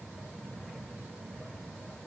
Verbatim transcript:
(no speech)